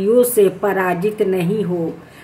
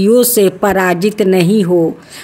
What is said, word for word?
युद्ध से पराजित नहीं हो।